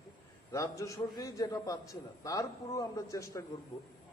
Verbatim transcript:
রাজ্য সরকারই যেটা পাচ্ছে না, তারপরেও আমরা চেষ্টা করব